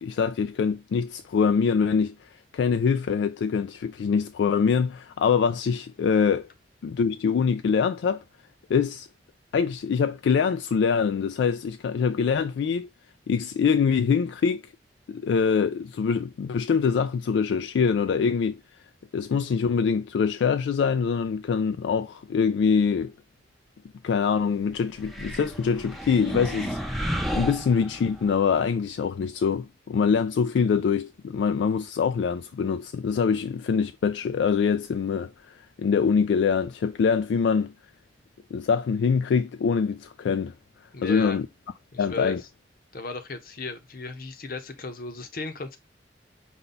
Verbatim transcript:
Ich sagte, ich könnte nichts programmieren. Wenn ich keine Hilfe hätte, könnte ich wirklich nichts programmieren. Aber was ich äh, durch die Uni gelernt habe, ist eigentlich, ich habe gelernt zu lernen. Das heißt, ich kann, ich habe gelernt, wie ich es irgendwie hinkriege, äh, so be bestimmte Sachen zu recherchieren oder irgendwie. Es muss nicht unbedingt Recherche sein, sondern kann auch irgendwie, keine Ahnung, mit ChatGPT, selbst mit ChatGPT, ich weiß, es ist ein bisschen wie Cheaten, aber eigentlich auch nicht so. Und man lernt so viel dadurch, man, man muss es auch lernen zu benutzen. Das habe ich, finde ich, Bachelor, also jetzt im, äh, in der Uni gelernt. Ich habe gelernt, wie man Sachen hinkriegt, ohne die zu können. Also wie Ja, man ich lernt eigentlich. weiß. Da war doch jetzt hier, wie, wie hieß die letzte Klausur? Systemkonzept.